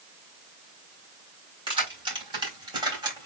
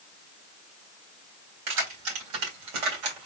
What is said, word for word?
(no speech)